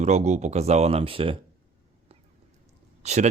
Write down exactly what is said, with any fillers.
rogu pokazała nam się średnia